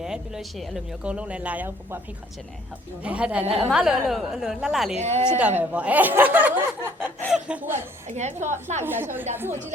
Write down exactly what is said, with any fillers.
ပြီးလို့ရှိရင်အဲ့လိုမျိုးအကုန်လုံးလည်းလာရောက်ပွားဖိတ်ခေါ်ချင်တယ်ဟုတ်ဟုတ်တယ်အမလိုလိုအဲ့လိုလှလှလေးဖြစ်တော့မယ်ပေါ့အဲဟိုကအရင်ကလှပြချောပြီးတာသူ့ကို